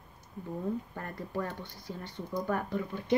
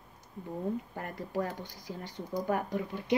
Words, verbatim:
Boom, para que pueda posicionar su ropa. ¿Pero por qué